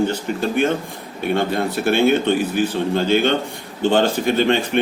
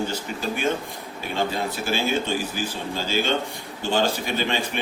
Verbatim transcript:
Just fit कर दिया, लेकिन आप ध्यान से करेंगे तो इजीली समझ में आ जाएगा। दोबारा से फिर मैं एक्सप्लेन